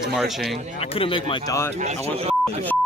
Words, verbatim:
marching. I couldn't make my dot. I want the